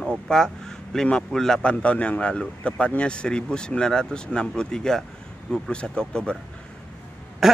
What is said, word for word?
Opa lima puluh delapan tahun yang lalu, tepatnya seribu sembilan ratus enam puluh tiga, dua puluh satu Oktober.